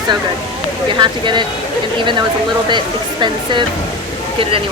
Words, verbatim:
So good. You have to get it, and even though it's a little bit expensive, get it anyway.